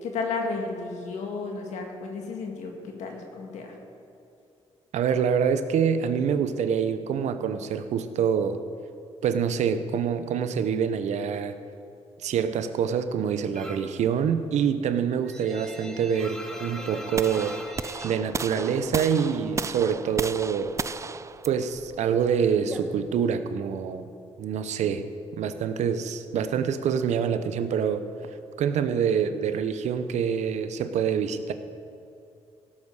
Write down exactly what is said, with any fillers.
¿Qué tal la religión? O sea, como en ese sentido, ¿qué tal? ¿Cómo te va? A ver, la verdad es que a mí me gustaría ir como a conocer justo, pues no sé, cómo, cómo se viven allá ciertas cosas, como dice la religión, y también me gustaría bastante ver un poco de naturaleza y sobre todo, pues algo de su cultura, como, no sé, bastantes, bastantes cosas me llaman la atención, pero cuéntame de, de religión que se puede visitar.